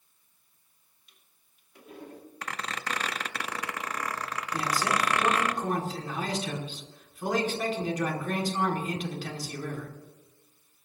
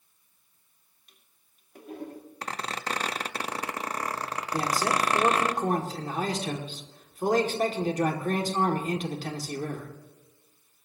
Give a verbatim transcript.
That's it. Fort Corinth in the highest hopes, fully expecting to drive Grant's army into the Tennessee River.